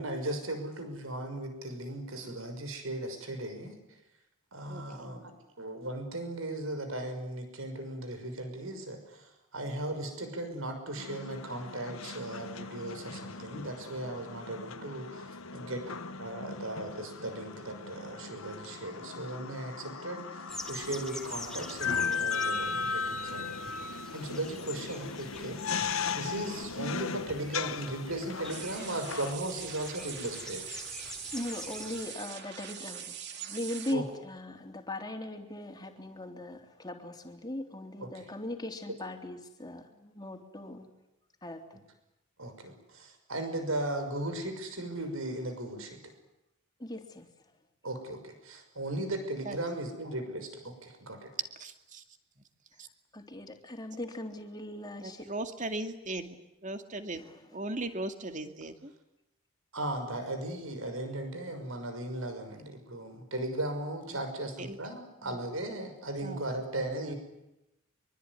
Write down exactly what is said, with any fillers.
I just able to join with the link Sudhaji shared yesterday. Uh, one thing is that I came to know the difficulty is I have restricted not to share my contacts or videos or something. That's why I was not able to get uh, the, this, the link that uh, Sudhaji shared. So when I accepted to share with contacts, and uh, Sudhaji question, this is only for Telegram, replacing Telegram, or Clubhouse is also replaced? No, only uh, the Telegram. We will be, oh. uh, the Parayana will be happening on the Clubhouse only. Only okay. The communication part is uh, moved to Aratha. Okay. And the Google Sheet still will be in a Google Sheet? Yes, yes. Okay, okay. Only the Telegram That's is been replaced. Okay, got it. Okay, Ramtilkamji will uh, the roster is there. Roster is only roster is there. Ah, అది అదేంటంటే మన దీనిలాగానండి. ఇప్పుడు Telegram chat చేస్తాం కదా, అలాగే అది ఇంకో erect అనేది